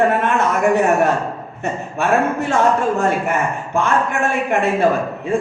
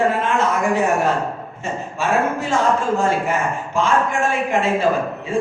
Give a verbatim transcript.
நாள் ஆகவே ஆகாது. வரம்பில் ஆற்றல் மாலிக்க பார்க்கடலை கடைந்தவர். இது